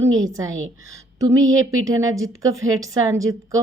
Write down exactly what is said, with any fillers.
घ्यायचं आहे. तुम्ही हे पीठ आहे ना जितकं फेटसाल जितकं